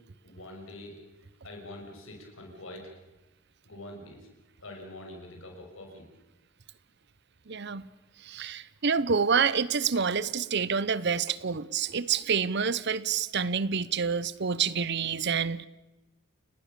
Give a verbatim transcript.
One day, I want to sit on quiet Goan beach early morning with a cup of coffee. Yeah. You know, Goa, it's the smallest state on the west coast. It's famous for its stunning beaches, Portuguese, and